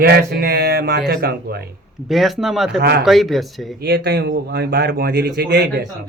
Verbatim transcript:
ભેંસ ને માથે કંકુ આવી ભેંસ ના માથે કઈ ભેંસ છે એ કઈ બહાર બાંધેલી છે બે ભેંસ